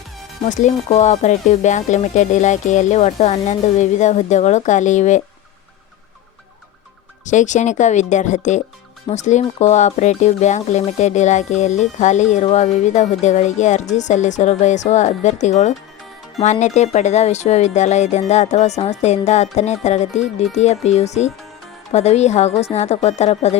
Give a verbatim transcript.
Muslim co-operative bank limited ಇಲಾಖೆಯಲ್ಲಿ ಒಟ್ಟು ಹನ್ನೊಂದು ವಿವಿಧ ಹುದ್ದೆಗಳು ಖಾಲಿ ಇವೆ. ಶೈಕ್ಷಣಿಕ ವಿದ್ಯಾರ್ಹತೆ. ಮುಸ್ಲಿಂ ಕೋ-ಆಪರೇಟಿವ್ ಬ್ಯಾಂಕ್ ಲಿಮಿಟೆಡ್ ಇಲಾಖೆಯಲ್ಲಿ ಖಾಲಿ ಇರುವ ವಿವಿಧ ಹುದ್ದೆಗಳಿಗೆ ಅರ್ಜಿ ಸಲ್ಲಿಸಲು ಬಯಸುವ ಅಭ್ಯರ್ಥಿಗಳು ಮಾನ್ಯತೆ ಪಡೆದ ವಿಶ್ವವಿದ್ಯಾಲಯದಿಂದ ಅಥವಾ ಸಂಸ್ಥೆಯಿಂದ ಹತ್ತನೇ ತರಗತಿ, ದ್ವಿತೀಯ ಪಿಯುಸಿ, ಪದವಿ ಹಾಗೂ ಸ್ನಾತಕೋತ್ತರ ಪದವಿ